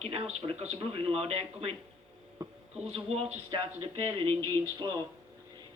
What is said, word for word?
house for her because her brother-in-law daren't come in. Pools of water started appearing in Jean's floor.